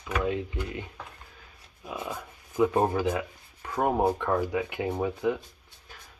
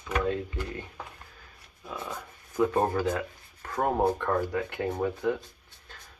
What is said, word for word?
display the, uh, flip over that promo card that came with it.